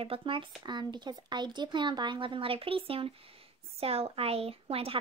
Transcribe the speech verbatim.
bookmarks um, because I do plan on buying Love and Letter pretty soon, so I wanted to have